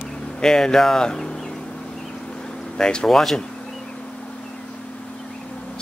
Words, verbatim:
And uh, thanks for watching.